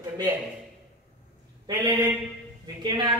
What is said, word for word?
બે એટલે વિકર્ણ